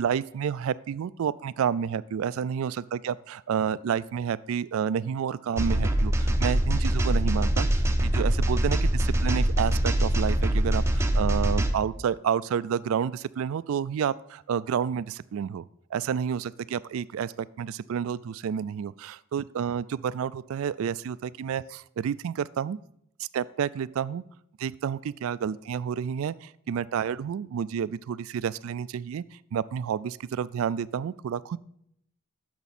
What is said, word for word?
Life में happy हो तो अपने काम में हैप्पी हो। ऐसा नहीं हो सकता कि आप अ, लाइफ में हैप्पी अ, नहीं हो और काम में हैप्पी हो। मैं इन चीज़ों को नहीं मानता कि जो ऐसे बोलते हैं ना कि डिसिप्लिन एक एस्पेक्ट ऑफ लाइफ है कि अगर आप अ, outside outside the ground discipline हो तो ही आप अ, ग्राउंड में डिसिप्लिन्ड हो। ऐसा नहीं हो सकता कि आप एक एस्पेक्ट में डिसिप्लिन्ड हो, दूसरे में नहीं हो। तो अ, जो बर्नआउट होता है ऐसे होता है कि मैं रीथिंक करता हूँ, स्टेप बैक लेता हूँ, देखता हूँ कि क्या गलतियाँ हो रही हैं, कि मैं टायर्ड हूँ, मुझे अभी थोड़ी-सी रेस्ट लेनी चाहिए। मैं अपनी हॉबीज़ की तरफ ध्यान देता हूँ, थोड़ा खुद